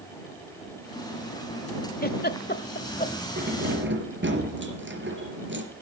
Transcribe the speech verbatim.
(no speech)